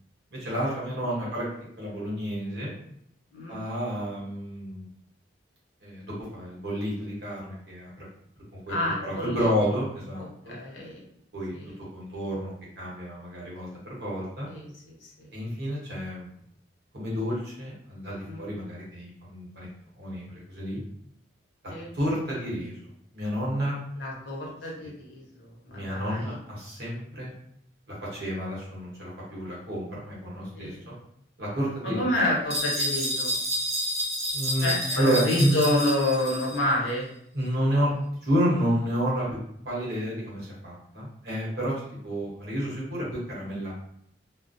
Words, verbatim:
Invece l'altra mia nonna, quella piccola bolognese, Mh. fa, mhmm, ehm, dopo fa il bollito di carne che ha pre pre con cui ha Ah, preparato il bollito. brodo, esatto, Okay. poi Sì. tutto contorno che cambia magari volta per volta, Sì, sì, sì. e infine c'è, mhmm, come dolce, al da di Mh. fuori magari dei pan panettoni, quelle cose lì, la Sì. torta di riso. Mia nonna La torta di sì, riso, ma mia nonna dai. ha sempre la faceva, adesso non ce la fa più, la compra, ma è buona lo Sì. stesso, la torta Ma di com'è riso. la torta di riso? Mhmm, ceh, è un allora riso lo normale? non ne ho ti giuro non ne ho la più pallida idea di come sia fatta, ehm, però c'è tipo riso sicuro e poi caramellato